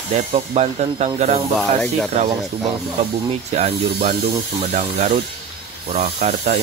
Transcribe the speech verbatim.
Depok, Banten, Tangerang, Bekasi, Karawang, Subang, Sukabumi, Cianjur, Bandung, Sumedang, Garut, Purwakarta.